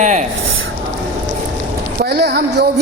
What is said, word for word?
पहले हम जो भी